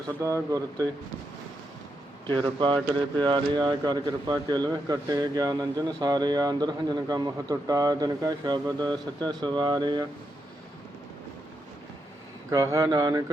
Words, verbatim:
ਸਦਾ ਗੁਰ ਤੇ ਕਿਰਪਾ ਕਰੇ ਪਿਆਰਿਆ ਕਰ ਕਿਰਪਾ ਕਿਲ ਕਟੇ ਗਿਆਨ ਅੰਜਨ ਸਾਰਿਆ ਅੰਦਰ ਹੰਜਨ ਕਾ ਮੋਹ ਟੁੱਟਾ ਤਿਨ ਕਾ ਸ਼ਬਦ ਸੱਚਾ ਸਵਾਰਿਆ ਕਹ ਨਾਨਕ